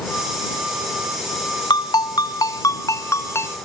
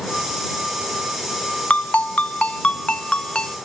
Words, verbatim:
(no speech)